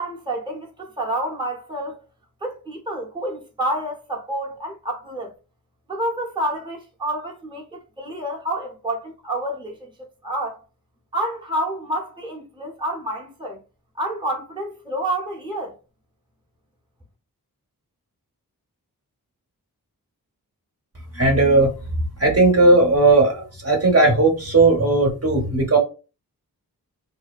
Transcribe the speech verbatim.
I'm setting is to surround myself with people who inspire, support, and uplift. Because the celebration always make it clear how important our relationships are and how much they influence our mindset and confidence throughout the year. And uh, I think uh, uh, I think I hope so uh, too because